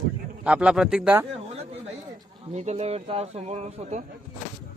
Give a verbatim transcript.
आपला प्रतीकदा मी तर लेवटचा समोरच होतो.